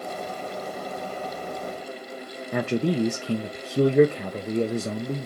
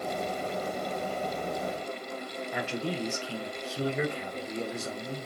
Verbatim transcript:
After these came the peculiar cavalry of his own legion.